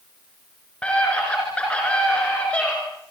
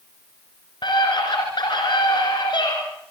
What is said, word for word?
(no speech)